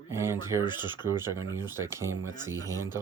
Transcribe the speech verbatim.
And here's the screws I'm going to use that came with the handle.